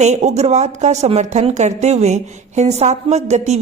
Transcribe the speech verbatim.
ने उग्रवाद का समर्थन करते हुए हिंसात्मक गतिविधि